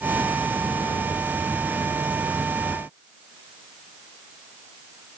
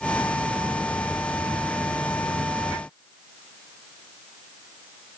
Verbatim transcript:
(no speech)